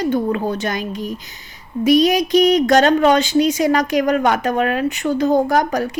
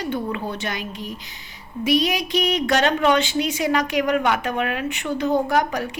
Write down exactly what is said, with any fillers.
दूर हो जाएंगी। दिए की गर्म रोशनी से न केवल वातावरण शुद्ध होगा बल्कि